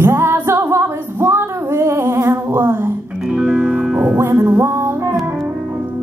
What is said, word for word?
As I'm always wondering what women want.